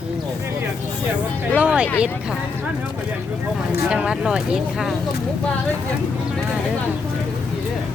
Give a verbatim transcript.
ร้อยเอ็ดค่ะจังหวัดร้อยเอ็ดค่ะมาเด้อค่ะ